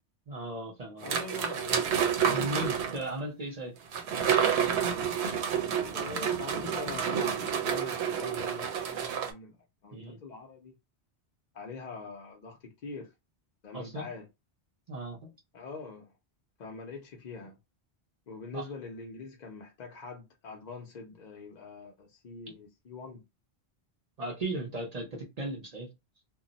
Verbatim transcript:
اه فاهم قصدك. عملت ايه ساعتها؟ الكاونتات العربي عليها ضغط كتير زي ما انت اصلا. عارف. اه. اه، فما لقيتش فيها. اه. وبالنسبة للإنجليزي كان محتاج حد ادفانسد يبقى سي سي واحد. اكيد انت انت أنت تتكلم ساعتها.